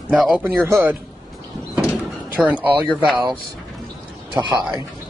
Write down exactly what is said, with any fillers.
Now open your hood, turn all your valves to high.